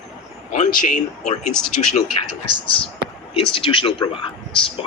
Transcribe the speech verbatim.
On-chain or institutional catalysts. Institutional Pravah.